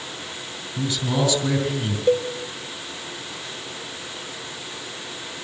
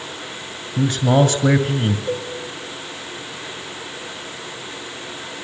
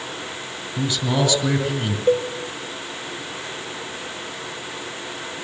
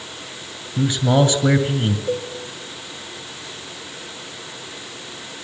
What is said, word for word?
Two small square peas.